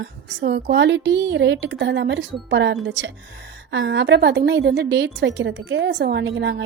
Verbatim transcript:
So quality ரேட்டுக்கு தகுந்த மாதிரி சூப்பராக இருந்துச்சு. அப்புறம் பார்த்திங்கன்னா இது வந்து டேட்ஸ் வைக்கிறதுக்கு. ஸோ அன்றைக்கி நாங்கள்